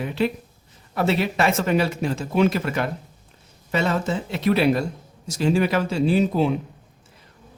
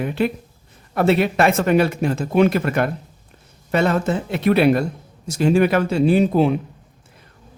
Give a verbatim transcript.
है, ठीक। अब देखिए टाइप्स ऑफ एंगल कितने होते हैं, कोण के प्रकार। पहला होता है एक्यूट एंगल, इसको हिंदी में क्या बोलते हैं, न्यून कोण।